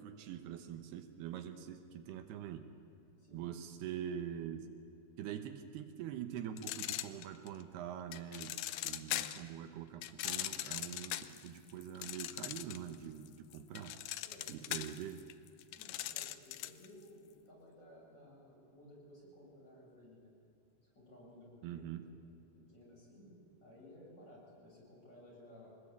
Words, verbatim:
frutífera, assim. Vocês, eu imagino que, vocês, que tenha também. Você... Porque daí tem que, tem que ter, entender um pouco de como vai plantar, né? Como vai colocar, porque é um tipo de coisa meio carinho, não é? De, de comprar, de perder. O tamanho da, da muda que você compra na árvore, né? Você comprar uma muda muito uhum. pequena assim, aí é barato. Aí você compra ela já